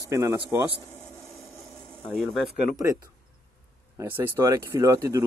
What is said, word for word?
penas nas costas, aí ele vai ficando preto. Essa história que filhote de